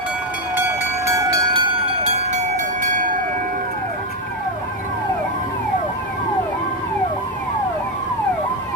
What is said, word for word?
(no speech)